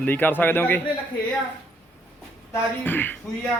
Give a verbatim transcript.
ਲਈ ਕਰ ਸਕਦੇ ਹੋਗੇ। ਲੱਖੇ ਆ ਤਾਜੀ ਸੂਈ ਆ